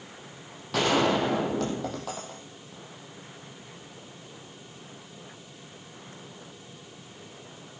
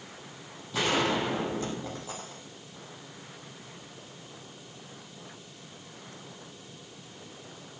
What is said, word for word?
(no speech)